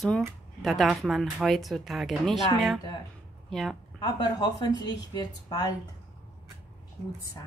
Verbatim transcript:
So, da ja. darf man heutzutage nicht Leider. mehr. Ja. Aber hoffentlich wird es bald gut sein.